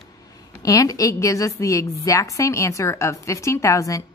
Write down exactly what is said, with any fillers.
And it gives us the exact same answer of fifteen thousand